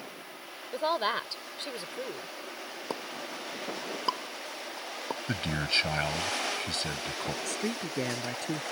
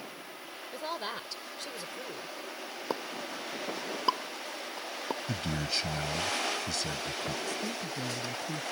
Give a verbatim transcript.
With all that, she was a prude. The dear child, she said to Cook. Sleep again, Betty.